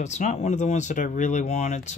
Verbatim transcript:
So it's not one of the ones that I really wanted, so